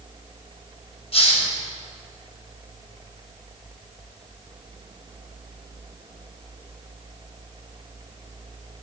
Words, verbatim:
(no speech)